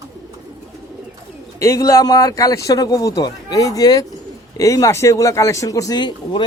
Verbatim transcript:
এইগুলো আমার কালেকশনের কবুতর। এই যে এই মাসে এগুলা কালেকশন করছি।